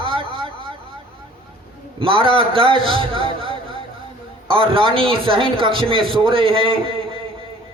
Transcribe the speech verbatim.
महाराज दक्ष और रानी शयन कक्ष में सो रहे हैं।